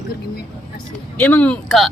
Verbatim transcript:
Emang Kak